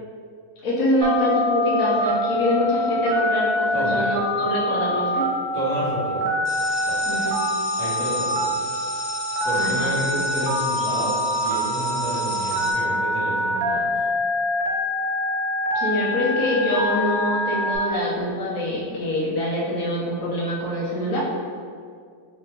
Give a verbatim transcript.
Esto es una plaza pública, o sea, aquí viene mucha gente a comprar cosas, o Okey. no no recordamos, ¿no? Toda una fortuna. Okey. Ujú. Ahí te lo compro. Porque Ajá. obviamente un teléfono usado, si es un establecimiento que vende teléfonos nuevos. Señor, pero es que yo no tengo la duda de que haya tenido algún problema con el celular.